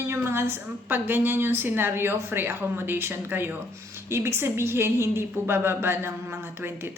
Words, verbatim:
Yung mga, pag ganyan yung scenario, free accommodation kayo, ibig sabihin hindi po bababa ng mga twenty